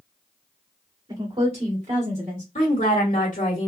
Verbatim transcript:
I can quote to you thousands of instances. I'm glad I'm not driving.